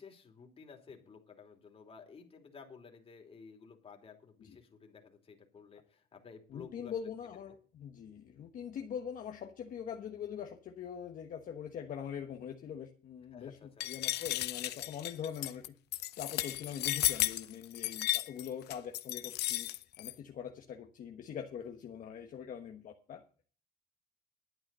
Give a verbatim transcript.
বিশেষ রুটিন আছে ব্লক কাটানোর জন্য বা এই টাইপের যা বললেন এই যে এইগুলো বাদে আর কোন জি। বিশেষ রুটিন দেখা যাচ্ছে এটা করলে আপনার এই ব্লক রুটিন গুলো বলব আসলে না কেটে আমার যায়? জি, রুটিন ঠিক বলব না। আমার সবচেয়ে প্রিয় কাজ যদি বলি বা সবচেয়ে প্রিয় যেই কাজটা করেছি একবার আমার এরকম হয়েছিল বেশ উম বেশ আচ্ছা, আচ্ছা। ইয়ে মতো এবং আমি তখন অনেক ধরনের মানসিক চাপে পড়ছিলাম। আমি বুঝেছিলাম যে এই মেইনলি এই এতগুলো কাজ একসঙ্গে করছি, অনেক কিছু করার চেষ্টা করছি, বেশি কাজ করে ফেলছি মনে হয়। এইসবের কারণে ব্লকটা।